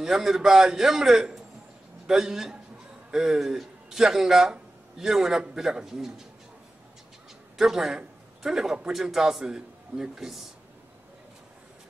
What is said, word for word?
Yamnirba yemre dayi kianga yewena bilaka ni te point te le bra putin tasse ni Chris